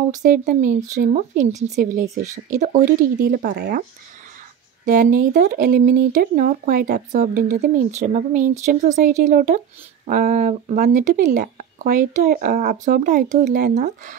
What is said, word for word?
Outside the main stream of Indian civilisation. ഇത് ഒരു രീതിയിൽ പറയാം. They are neither eliminated nor quite absorbed into the mainstream. അപ്പോൾ main stream സൊസൈറ്റിയിലോട്ട് വന്നിട്ടുമില്ല, quite absorbed ആയിട്ടും ഇല്ല, എന്നാൽ